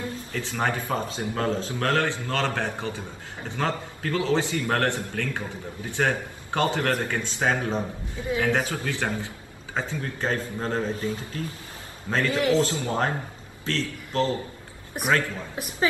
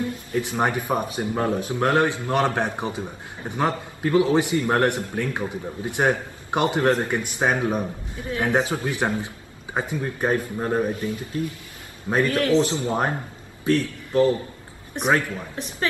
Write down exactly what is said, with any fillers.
it's ninety-five percent Merlot. So Merlot is not a bad cultivar. It's not, people always see Merlot as a blend cultivar, but it's a cultivar that can stand alone. It is. And that's what we've done. I think we gave Merlot identity, made it yes. an awesome wine, big, bold, great wine.